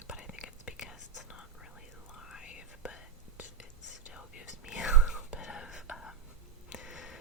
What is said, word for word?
but I think it's because it's not really live, but it still gives me a little bit of um,